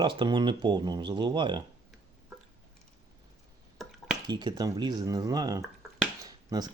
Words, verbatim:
Раз тому не повну заливаю. Скільки там влізе, не знаю.